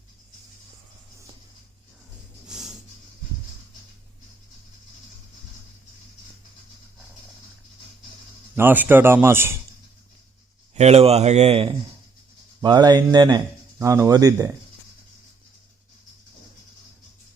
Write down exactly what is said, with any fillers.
ನಾಸ್ಟ್ರಾಡಮಸ್ ಹೇಳುವ ಹಾಗೆ ಬಹಳ ಹಿಂದೆನೇ ನಾನು ಓದಿದ್ದೆ.